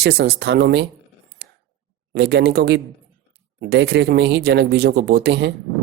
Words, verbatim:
संस्थानों में वैज्ञानिकों की देखरेख में ही जनक बीजों को बोते हैं।